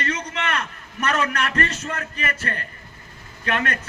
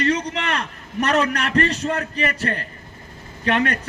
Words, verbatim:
યુગમાં મારો નાભીશ્વર કહે છે કે અમે